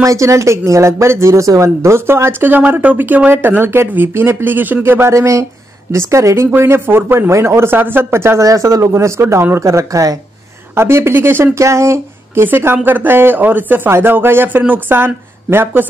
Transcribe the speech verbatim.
My channel technical Akbar zero seven. दोस्तों आज का जो हमारा टॉपिक है वो है टनलकैट वीपीएन एप्लीकेशन के बारे में, जिसका रेटिंग पॉइंट है फोर पॉइंट वन और साथ ही साथ पचास हजार से लोगों ने इसको डाउनलोड कर रखा है। अब ये एप्लीकेशन क्या है, कैसे काम करता है और इससे फायदा होगा या फिर नुकसान, मैं आपको